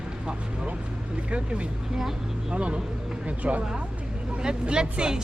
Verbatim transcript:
Ah, waarom? Is de keuken mee? Ja. I don't know. You can try. Let's, let's see.